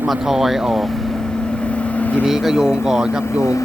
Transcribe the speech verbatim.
มาทอยออกทีนี้ก็โยงก่อนครับโยง